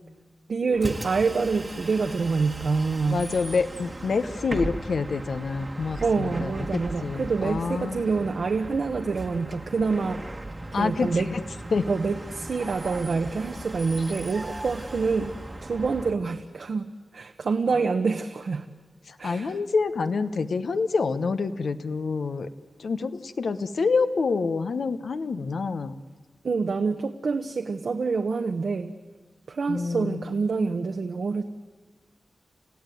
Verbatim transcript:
리을이 알바를 두 개가 들어가니까. 맞아. 메, 맥시 이렇게 해야 되잖아. 고맙습니다. 어, 맞아, 맞아. 그치? 그래도 맥시 아. 같은 경우는 알이 하나가 들어가니까 그나마 아, 그치, 맥, 그치. 어, 맥시라던가 이렇게 할 수가 있는데 오버워크는 두 번 들어가니까 감당이 안 되는 거야. 아, 현지에 가면 되게 현지 언어를 그래도 좀 조금씩이라도 쓰려고 하는, 하는구나. 어, 나는 조금씩은 써보려고 하는데 프랑스어는 음. 감당이 안 돼서 영어를